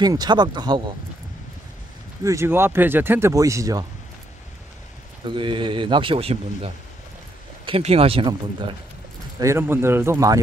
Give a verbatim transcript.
캠핑 차박도 하고. 여기 지금 앞에 저 텐트 보이시죠? 여기 낚시 오신 분들, 캠핑 하시는 분들, 이런 분들도 많이